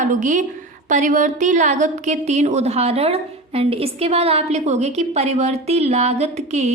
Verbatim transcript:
डालोगे परिवर्ती लागत के तीन उदाहरण एंड इसके बाद आप लिखोगे कि परिवर्ती लागत के